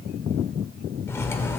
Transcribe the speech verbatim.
(no speech)